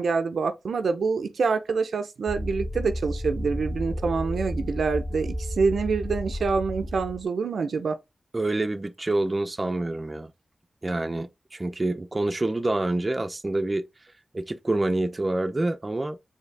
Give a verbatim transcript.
geldi bu aklıma da. Bu iki arkadaş aslında birlikte de çalışabilir. Birbirini tamamlıyor gibiler de. İkisini birden işe alma imkanımız olur mu acaba? Öyle bir bütçe olduğunu sanmıyorum ya. Yani çünkü bu konuşuldu daha önce. Aslında bir ekip kurma niyeti vardı ama